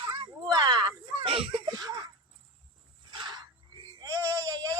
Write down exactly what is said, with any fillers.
Wah.